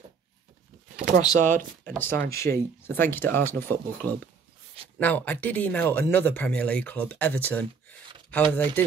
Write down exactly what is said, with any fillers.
Trossard and a signed sheet. So thank you to Arsenal Football Club. Now, I did email another Premier League club, Everton. However, they didn't